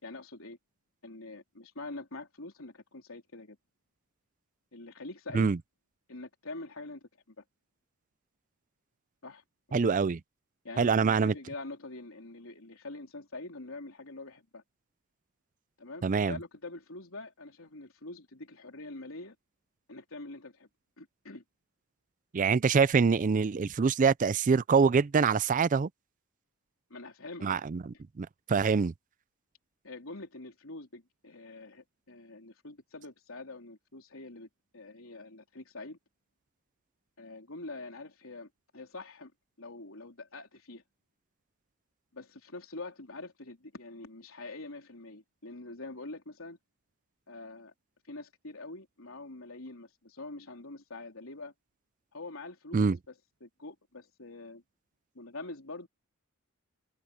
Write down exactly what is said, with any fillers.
يعني اقصد ايه، ان مش معنى انك معاك فلوس انك هتكون سعيد كده كده. اللي يخليك سعيد امم انك تعمل الحاجه اللي انت تحبها، صح ولا حلو ايه؟ قوي. يعني حلو، انا احنا ما انا نتفق مت... كده على النقطه دي، ان إن اللي اللي يخلي الانسان سعيد انه يعمل الحاجه اللي هو بيحبها. تمام. ايه تمام. علاقه ده بالفلوس بقى؟ انا شايف ان الفلوس بتديك الحريه الماليه انك تعمل اللي انت بتحبه. يعني انت شايف ان ان الفلوس ليها تأثير قوي جدا على السعادة اهو. ما انا هفهمك. مع م- م- فاهمني. آه، جمله ان الفلوس بج... آه، آه، ان الفلوس بتسبب السعاده، وان الفلوس هي اللي بت... آه، هي اللي هتخليك سعيد. آه، جمله يعني عارف، هي هي صح لو لو دققت فيها، بس في نفس الوقت عارف بتدي يعني مش حقيقيه مية في المية. لان زي ما بقول لك مثلا، آه، في ناس كتير قوي معاهم ملايين مثلا، بس هو مش عندهم السعاده. ليه بقى؟ هو معاه الفلوس امم بس جو بس آه، منغمس برضه